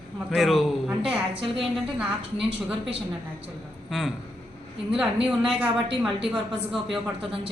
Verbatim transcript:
మీరు అంటే యాక్చువల్గా ఏంటంటే నాకు నేను షుగర్ పేషెంట్ అండి యాక్చువల్గా. ఇందులో అన్నీ ఉన్నాయి కాబట్టి మల్టీపర్పస్గా ఉపయోగపడుతుందని